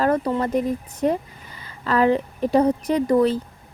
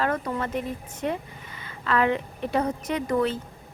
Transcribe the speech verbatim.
আরও তোমাদের ইচ্ছে। আর এটা হচ্ছে দই।